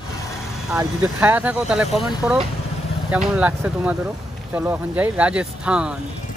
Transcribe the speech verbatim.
আর যদি খায়া থাকো তাহলে কমেন্ট করো কেমন লাগছে তোমাদেরও। চলো এখন যাই রাজস্থান।